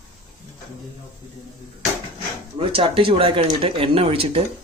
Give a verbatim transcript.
നമ്മൾ ചട്ടി ചൂടായി കഴിഞ്ഞിട്ട് എണ്ണ ഒഴിച്ചിട്ട്